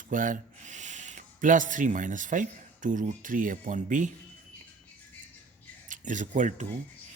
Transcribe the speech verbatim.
square plus three minus five, two root three upon b is equal to